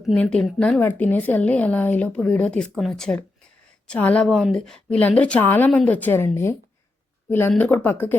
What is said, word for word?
నేను తింటున్నాను, వాడు తినేసి వెళ్ళి అలా ఈలోపు వీడియో తీసుకొని వచ్చాడు. చాలా బాగుంది. వీళ్ళందరూ చాలామంది వచ్చారండి. వీళ్ళందరూ కూడా పక్కకి